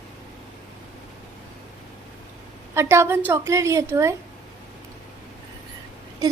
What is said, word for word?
आता आपण चॉकलेट घेतोय.